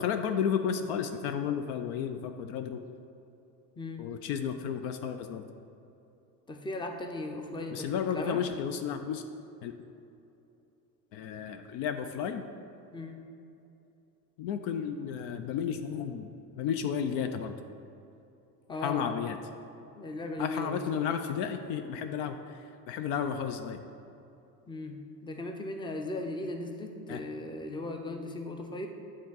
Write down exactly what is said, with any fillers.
خلي بالك برضه ليفل كويس خالص، فيها رومان وفيها جواهير وفيها كوادرادو امم وتشيزني وفيرمو كويس خالص برضه. طب في العاب تاني اوف لاين بس البلد برضه فيها مشكله. بص لا بص اللعب اوف لاين ممكن بميل شويه بميل شويه لجاتا برضه. حرام اه عربيات اللعبه دي حرام عربيات كنا بنلعبها في ابتدائي. بحب العب بحب العبها وانا خالص صغير. امم ده كمان في منها اجزاء جديده نزلت، آه، اللي هو جراند سيم اوتو خمسة